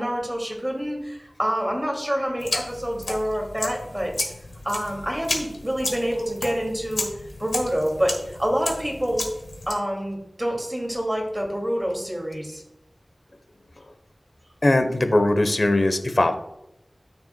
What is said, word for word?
Naruto Shippuden. Uh, I'm not sure how many episodes there are of that, but um, I haven't really been able to get into Boruto. But a lot of people um, don't seem to like the Boruto series. And the Boruto series evolved.